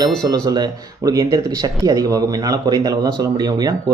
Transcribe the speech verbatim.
அளவு சொல்ல சொல்ல உங்களுக்கு எந்திரத்துக்கு சக்தி அதிகமாகும். என்னால் குறைந்த அளவு தான் சொல்ல முடியும் அப்படின்னா